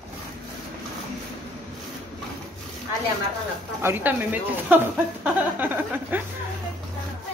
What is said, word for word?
Ah, le amarran las patas. Ahorita me meto esa pata.